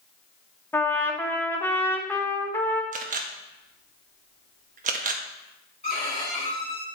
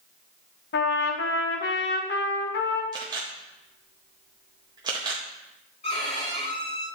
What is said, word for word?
(no speech)